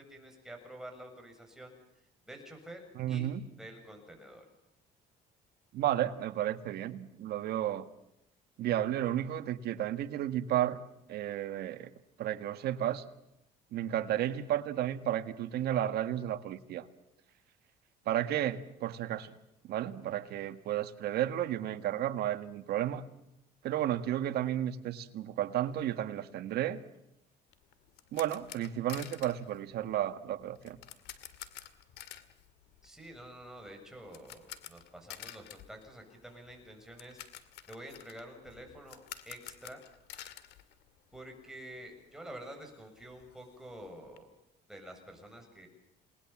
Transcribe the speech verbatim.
tienes que aprobar la autorización del chofer uh-huh. y del contenedor. Vale, me parece bien, lo veo viable. Lo único que te, también te quiero equipar, eh, para que lo sepas, me encantaría equiparte también para que tú tengas las radios de la policía. ¿Para qué? Por si acaso, ¿vale? Para que puedas preverlo, yo me voy a encargar, no va a haber ningún problema. Pero bueno, quiero que también estés un poco al tanto, yo también los tendré. Bueno, principalmente para supervisar la, la operación. Sí, no, no, no, de hecho nos pasamos los contactos. Aquí también la intención es, te voy a entregar un teléfono extra, porque yo la verdad desconfío un poco de las personas que